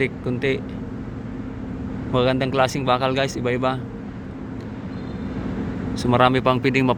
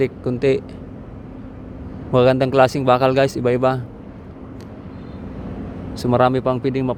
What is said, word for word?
kunti. Magandang klaseng bakal guys, iba-iba. So marami pang pwedeng